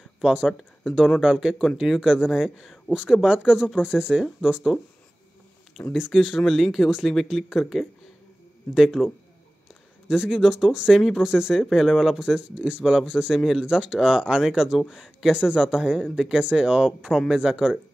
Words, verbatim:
Phosphate दोनों डाल के कंटिन्यू कर देना है। उसके बाद का जो प्रोसेस है दोस्तों, डिस्क्रिप्शन में लिंक है, उस लिंक पे क्लिक करके देख लो। जैसे कि दोस्तों सेम ही प्रोसेस है, पहले वाला प्रोसेस इस वाला प्रोसेस सेम ही है। जस्ट आने का जो कैसे जाता है, कैसे फॉर्म में जाकर